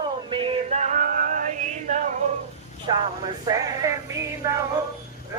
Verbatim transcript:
में नहाई न हो, शाम से भी न हो,